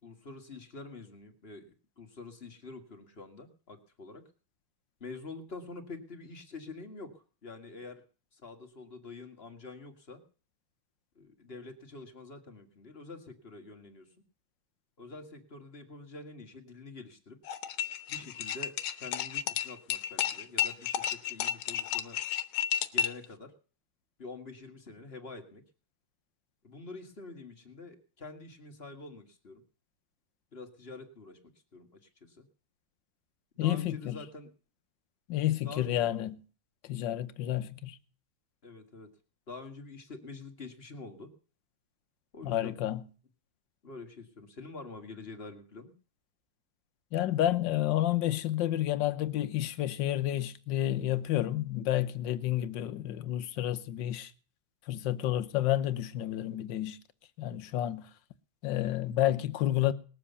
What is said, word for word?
Uluslararası ilişkiler mezunuyum. E, uluslararası ilişkiler okuyorum şu anda aktif olarak. Mezun olduktan sonra pek de bir iş seçeneğim yok. Yani eğer sağda solda dayın, amcan yoksa e, devlette çalışman zaten mümkün değil. Özel sektöre yönleniyorsun. Özel sektörde de yapabileceğin en iyi şey dilini geliştirip bir şekilde kendini yurt dışına atmak belki de. Ya da bir şirkette iyi bir pozisyona gelene kadar bir on beş yirmi seneni heba etmek. Bunları istemediğim için de kendi işimin sahibi olmak istiyorum. Biraz ticaretle uğraşmak istiyorum açıkçası. İyi Daha önce de fikir. zaten İyi daha fikir yani. Ticaret güzel fikir. evet evet. Daha önce bir işletmecilik geçmişim oldu. O yüzden Harika. böyle bir şey istiyorum. Senin var mı abi geleceğe dair bir planın? Yani ben e, on on beş yılda bir genelde bir iş ve şehir değişikliği yapıyorum. Belki dediğin gibi e, uluslararası bir iş fırsatı olursa ben de düşünebilirim bir değişiklik. Yani şu an e, belki kurguladığım